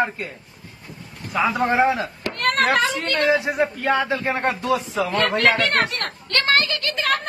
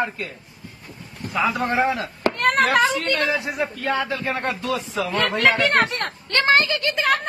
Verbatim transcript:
के शांत वगैरह ना पेप्सी में जैसे से पिया दल के ना दोस्त से हमारे भैया